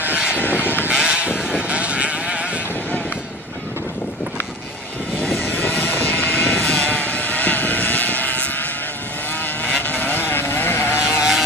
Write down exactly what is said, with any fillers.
(no speech)